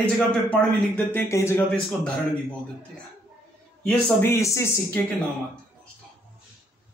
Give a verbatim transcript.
कई जगह पे पढ़ भी लिख देते हैं, कई जगह पे इसको धरण भी बोल देते हैं। ये सभी इसी सिक्के के नाम आते हैं।